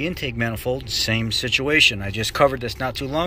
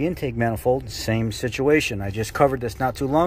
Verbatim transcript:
Intake manifold, same situation. I just covered this not too long